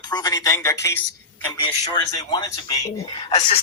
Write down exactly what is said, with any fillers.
prove anything. Their case can be as short as they want it to be. Assistant